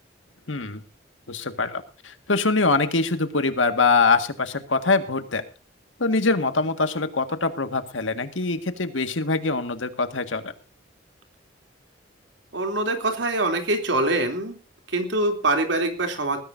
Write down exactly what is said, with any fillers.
হুম, বুঝতে পারলাম। তো শুনি অনেকেই শুধু পরিবার বা আশেপাশের কথায় ভোট দেন। তো নিজের মতামত আসলে কতটা প্রভাব ফেলে নাকি এক্ষেত্রে বেশিরভাগই অন্যদের কথায় চলেন? অন্যদের কথায় অনেকেই চলেন, কিন্তু পারিবারিক বা সমাজ